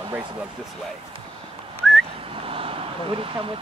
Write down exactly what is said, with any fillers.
Racer gloves this way. Would he come with